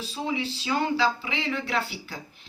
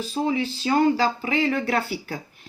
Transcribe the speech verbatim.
solution d'après le graphique.